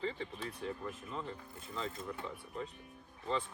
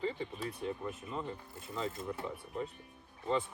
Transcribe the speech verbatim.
Подивіться, як ваші ноги починають вивертатися, бачите? У вас